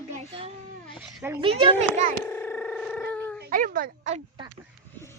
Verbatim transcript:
Guys. Nag-video na guys. Ano ba? Agta.